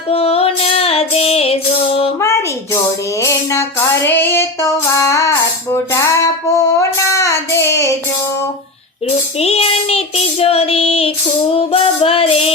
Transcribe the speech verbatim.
કોન દેજો મારી જોડે ન કરે તો વાત બુઢાપો ના દેજો રૂપિયાની તિજોરી ખૂબ ભરે